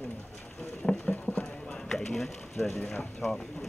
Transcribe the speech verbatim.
ใหญ่ดีไหมใหญ่ดีครับชอบ